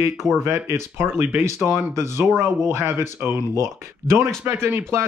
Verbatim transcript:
Corvette it's partly based on, the Zora will have its own look. Don't expect any plastic